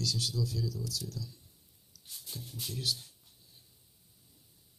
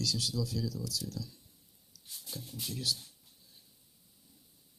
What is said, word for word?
восемьдесят два фиолетового цвета. Как интересно.